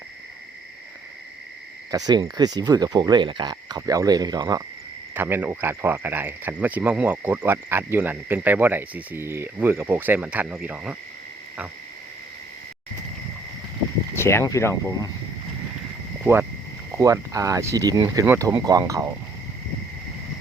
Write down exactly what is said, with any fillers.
กระซึ่งคือสีพื้นกับพวกเลยล่ะกะเขาไปเอาเลยน้องพี่น้องเนาะทำเป็นโอกาสพอก็ได้ขันมาชิมมั่วกดวัดอัดอยู่นั่นเป็นไปบ่ได้สีสีวืดกับพวกใส่มันทันน้องพี่น้องเนาะเอาแข็งพี่น้องผมขวดขวดอ่าชีดินขึ้นมาถมกองเขา